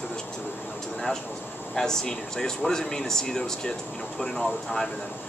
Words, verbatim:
to the, to the, you know, to the Nationals as seniors. I guess, what does it mean to see those kids, you know, put in all the time and then